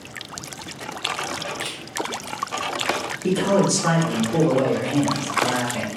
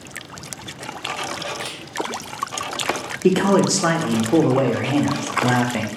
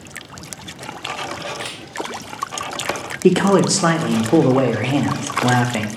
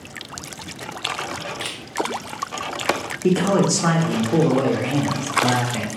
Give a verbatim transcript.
He colored slightly and pulled away her hands, laughing.